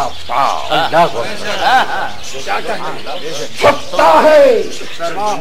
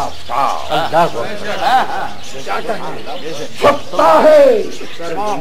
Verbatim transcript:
पड़ता है।